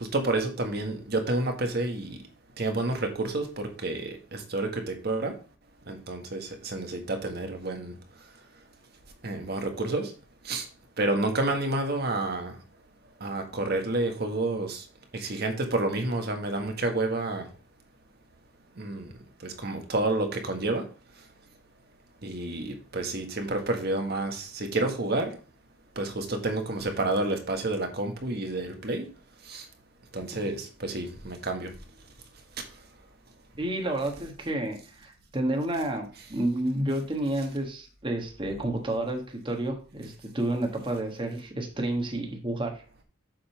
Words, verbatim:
justo por eso también yo tengo una P C y tiene buenos recursos porque estudio arquitectura, entonces se necesita tener buen, eh, buenos recursos, pero nunca me he animado a, a correrle juegos exigentes por lo mismo, o sea, me da mucha hueva, pues como todo lo que conlleva, y pues sí, siempre he preferido más, si quiero jugar, pues justo tengo como separado el espacio de la compu y del play, entonces pues sí, me cambio. Y la verdad es que tener una, yo tenía antes este computadora de escritorio, este tuve una etapa de hacer streams y jugar.